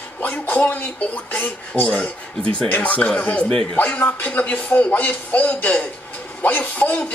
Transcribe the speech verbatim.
Why you calling me all day? Or saying, is he saying son his nigga? Why you not picking up your phone? Why your phone dead? Why your phone dead?